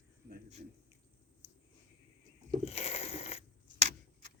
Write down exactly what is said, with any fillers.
Bye.